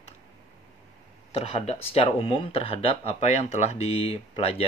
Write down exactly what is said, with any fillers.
terhadap secara umum terhadap apa yang telah dipelajari